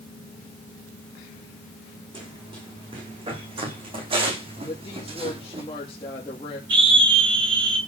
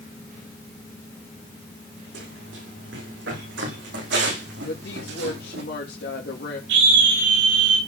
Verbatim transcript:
With these works, she marks uh, the riff.